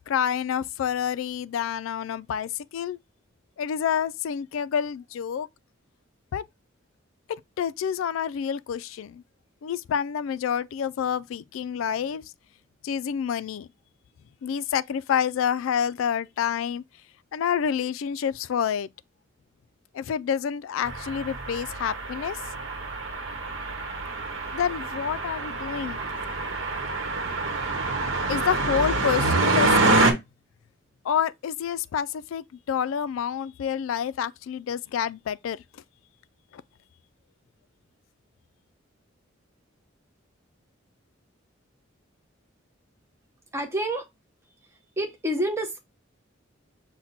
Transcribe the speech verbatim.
cry in a Ferrari than on a bicycle. It is a cynical joke, but it touches on a real question. We spend the majority of our waking lives chasing money. We sacrifice our health, our time, and our relationships for it. If it doesn't actually replace happiness, then what are we doing? Is the whole question, or is there a specific dollar amount where life actually does get better? I think it isn't a